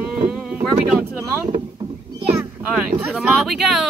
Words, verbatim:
Where are we going? To the mall? Yeah. All right, to the mall we go.